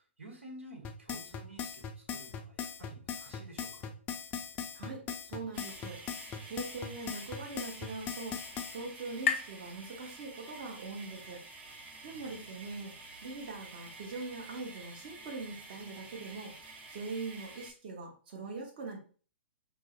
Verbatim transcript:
優先順位の共通認識を作るのはやっぱり難しいでしょうか？はい、そうなんです。優先や役割が違うと共通認識が難しいことが多いんです。でもですね、リーダーが基準や合図をシンプルに伝えるだけでも全員の意識が揃いやすくな